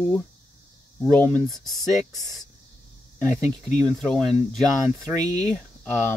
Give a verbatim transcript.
Romans six, and I think you could even throw in John three. Um,